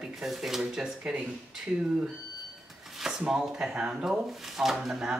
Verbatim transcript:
because they were just getting too small to handle on the mat.